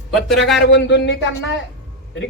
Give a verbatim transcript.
पत्रकार बंधूंनी त्यांना